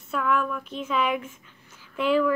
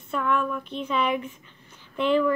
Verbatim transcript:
saw Lucky's eggs. They were